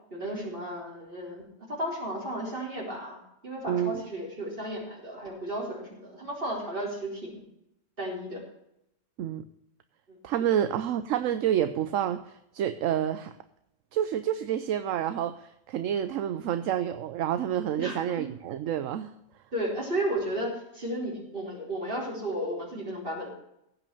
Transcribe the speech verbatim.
有那个什么，嗯，他当时好像放了香叶吧，因为法超其嗯实也是有香叶买的，还有胡椒粉什么的，他们放的调料其实挺单一的。嗯，他们哦，他们就也不放，就呃，还就是就是这些嘛，然后肯定他们不放酱油，然后他们可能就撒点盐，对吧？对，哎所以我觉得其实你我们我们要是做我们自己那种版本